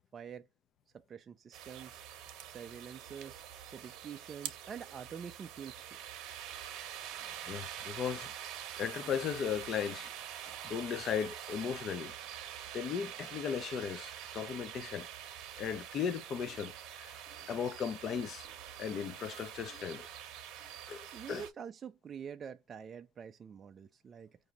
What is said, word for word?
fire suppression systems, surveillances, certifications, and automation tools too. Yes, because enterprises uh, clients don't decide emotionally. They need technical assurance, documentation, and clear information about compliance and infrastructure strength. We must also create a tiered pricing models like